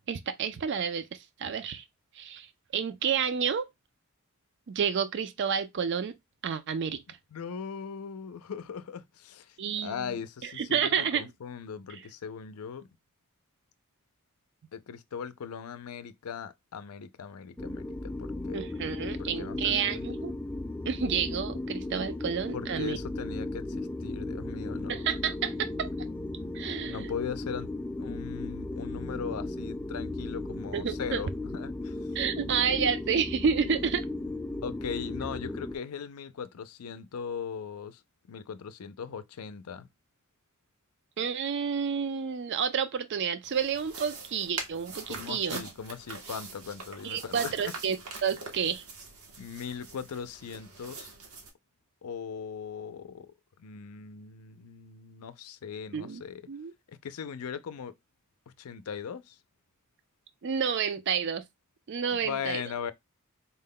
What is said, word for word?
Esta, esta la debes de saber. ¿En qué año llegó Cristóbal Colón a América? No. Y... Ay, eso sí, sí me confundo, porque según yo, de Cristóbal Colón, América, América, América, América, ¿por qué? Uh-huh. ¿Por qué ¿En no qué tenía? año llegó Cristóbal Colón Porque a América? Eso tenía que existir, Dios mío, no. No podía ser un, un número así tranquilo como cero. Ay, ya sé. Ok, no, yo creo que es el mil cuatrocientos, mil cuatrocientos ochenta. Mm, otra oportunidad. Súbele un poquillo, un ¿Cómo poquitillo. así? ¿Cómo así? ¿Cuánto? ¿Cuánto? Dime ¿Mil cuánto. cuatrocientos qué? mil cuatrocientos o... mm, no sé, no sé. Es que según yo era como ochenta y dos. noventa y dos. noventa y dos. Bueno, bueno.